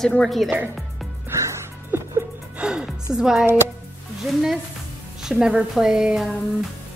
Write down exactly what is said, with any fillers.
Didn't work either. This is why gymnasts should never play um,